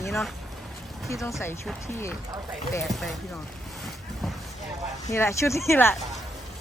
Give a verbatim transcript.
นี่เนาะที่ต้องใส่ชุดที่แปลกไปพี่น้องนี่แหละชุดนี่แหละ